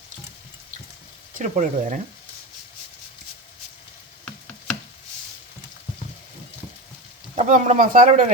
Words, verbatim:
ഇച്ചിരി പൊടി ഇടുവേനെ. അപ്പോൾ നമ്മുടെ മസാല ഇവിടെ